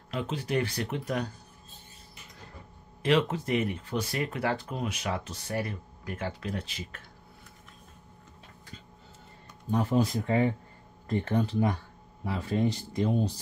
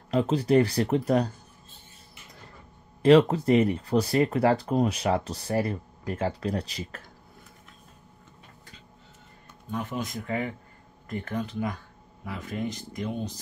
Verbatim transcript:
Cuide dele, você cuida. Eu cuido dele. Você, cuidado com o chato. Sério, obrigado pela tica. Nós vamos ficar brigando na, na frente de uns